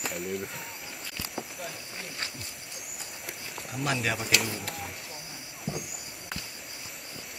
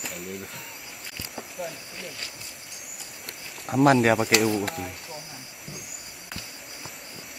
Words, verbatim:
Aman dia pakai U.